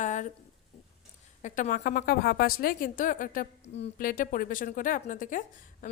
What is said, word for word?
আর একটা মাখা মাখা ভাব আসলে কিন্তু একটা প্লেটে পরিবেশন করে আপনাদেরকে